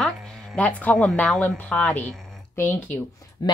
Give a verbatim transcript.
That's called a Malampati. Thank you.